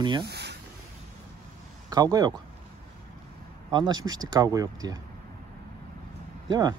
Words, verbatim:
Ya. Kavga yok. Anlaşmıştık kavga yok diye. Değil mi?